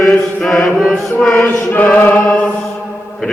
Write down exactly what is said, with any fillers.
Chryste, usłysz nas.